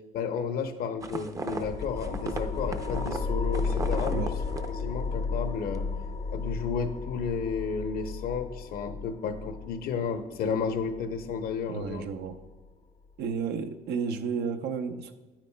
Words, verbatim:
Bah, en- là, je parle de, de l'accord, hein, des accords et pas des solos, et cetera. Mais je serais quasiment capable euh, de jouer tous les, les sons qui sont un peu pas compliqués, hein. C'est la majorité des sons d'ailleurs. Ouais, je euh, vois. Et, euh, et je vais quand même